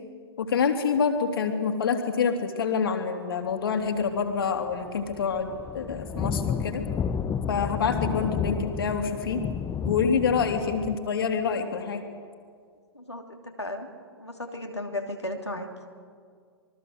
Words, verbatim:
وكمان في برضه كانت مقالات كتيرة بتتكلم عن ال- موضوع الهجرة بره أو إنك أنت تقعد في مصر وكده. فهبعتلك برضه اللينك بتاعه وشوفيه وقولي لي رأيك، يمكن تغيري رأيك ولا حاجة. خلاص اتفقنا، انبسطت جدا بجد اتكلمت معاكي.